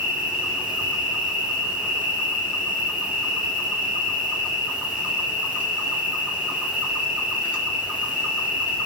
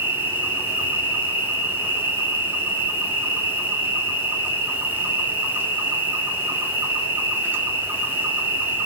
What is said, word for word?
(no speech)